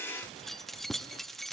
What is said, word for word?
(no speech)